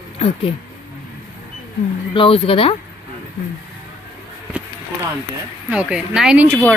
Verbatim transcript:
Okay blouse కదా కూడా అంతే. Okay nine inch border.